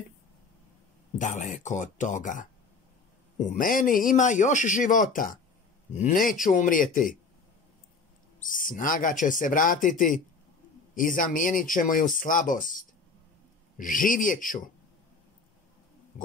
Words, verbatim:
Daleko od toga. U meni ima još života. Neću umrijeti. Snaga će se vratiti i zamijenit će moju slabost. Živjet ću.